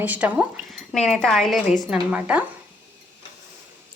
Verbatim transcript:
ఇష్టము. నేనైతే ఆయిలే వేసిన అనమాట.